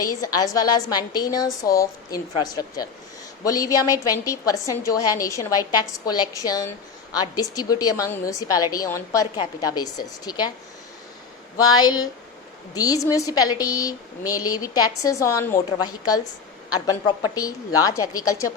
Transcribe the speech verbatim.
As well as maintenance of infrastructure. Bolivia में twenty percent जो है nation wide tax collection are distributed among municipality on per capita basis, ठीक है। While these municipality may levy taxes on motor vehicles, urban property, large agriculture